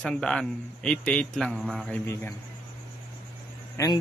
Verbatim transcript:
Sandaan, eighty-eight lang mga kaibigan. And